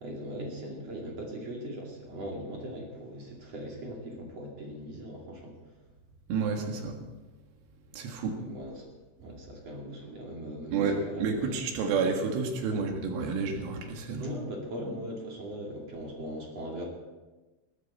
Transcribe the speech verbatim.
Ah, ils ont réussi. Après, il n'y a même pas de sécurité, genre c'est vraiment rudimentaire. Ils pour... C'est très risqué, donc ils vont pouvoir être payés une misère, hein, franchement. Ouais, c'est ça. C'est fou. Ouais, ça, ouais, ça reste quand même un beau souvenir, même, même Ouais, mais souverain. écoute, je t'enverrai les photos si tu veux. Moi, je vais devoir y aller, je vais devoir te laisser là. Ouais, pas de problème, ouais, de toute façon, ouais, au pire, on se, on se prend un verre